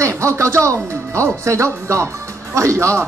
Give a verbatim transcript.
好夠鐘，好射咗五個，哎呀！